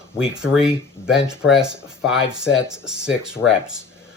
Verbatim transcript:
Week three, bench press, five sets, six reps.